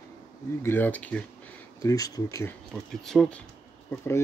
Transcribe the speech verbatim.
И грядки три штуки по пятьсот по краям.